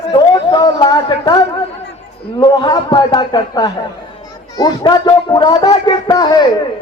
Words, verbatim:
दो सौ लाख टन लोहा पैदा करता है। उसका जो बुरादा गिरता है